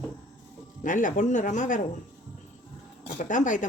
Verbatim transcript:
நல்லா பொன்னிறமாக வரவும். அப்போ தான் பைத்தம்